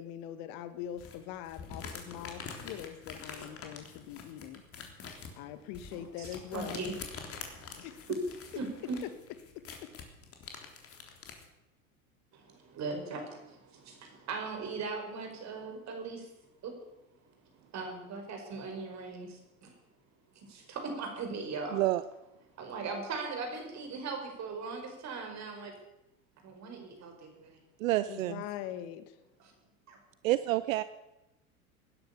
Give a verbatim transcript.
let me know that I will survive off of my Skittles that I am going to be eating. I appreciate that as well. Okay. Good. I don't eat out much, uh, at least, um, I got some onion rings. Don't mind me, y'all. Look. I'm like, I'm trying to, I've been eating healthy for the longest time. Now I'm like, I don't want to eat healthy today. Listen. Right. It's okay.